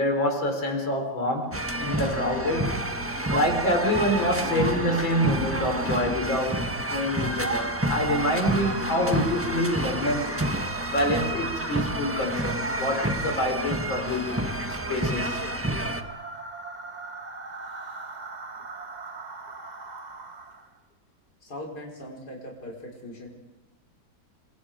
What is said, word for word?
There was a sense of warmth in the crowd, like everyone was sharing the same moment of joy without knowing each other. I remind me how beautifully London balances its peaceful concerns, what its the vibrant public spaces. South Bend sounds like a perfect fusion.